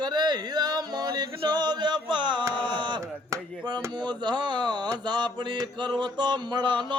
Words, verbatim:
કરે હીરા માણિક નો વેપાર પણ મોજા ઝાપડી કરો તો મળાનો